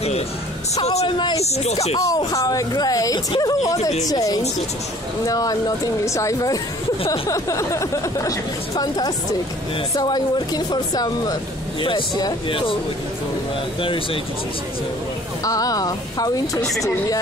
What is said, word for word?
Uh, How amazing! Scottish. Oh, how great! What a change! No, I'm not English either. Fantastic. Yeah. So are you working for some yes, press, yeah? Yes, cool. Working for uh, various agencies. So, uh, ah, how interesting! Yeah.